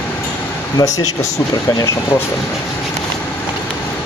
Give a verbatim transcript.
Насечка супер, конечно, просто.